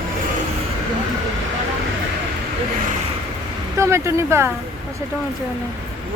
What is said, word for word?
Tomato নিবা? আচ্ছা tomato না